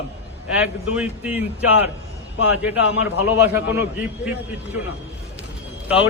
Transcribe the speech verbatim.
এক দুই তিন চার পাঁচ। এটা আমার ভালোবাসা, কোনো গিফট ফিফট কিচ্ছু না। তাও